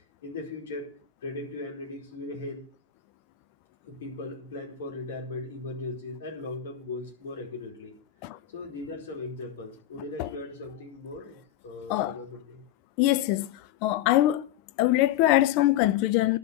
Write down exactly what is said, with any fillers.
In the future, predictive analytics will help people plan for retirement, emergencies, and long-term goals more accurately. So these are some examples. Would you like to add something more uh, Uh, from your perspective? yes, yes. Uh, I, w- I would like to add some conclusion